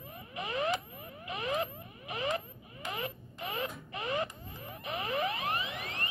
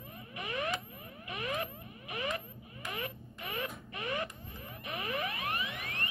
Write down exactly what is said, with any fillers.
(no speech)